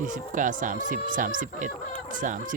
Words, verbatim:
ยี่สิบเก้า สามสิบ สามสิบเอ็ด สามสิบ